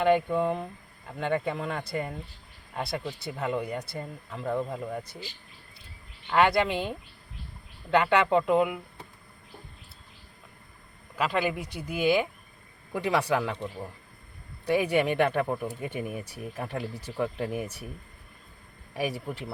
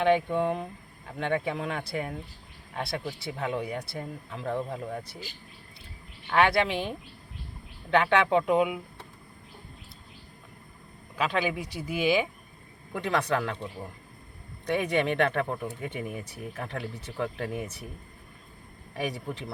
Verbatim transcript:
আলাইকুম, আপনারা কেমন আছেন? আশা করছি ভালোই আছেন, আমরাও ভালো আছি। আজ আমি ডাঁটা পটল কাঁঠালি বিচি দিয়ে পুঁটি মাছ রান্না করব। তো এই যে আমি ডাঁটা পটল কেটে নিয়েছি, কাঁঠালি বিচি কয়েকটা নিয়েছি, এই যে পুঁটি